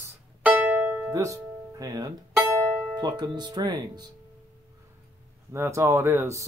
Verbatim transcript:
this hand plucking the strings. And that's all it is.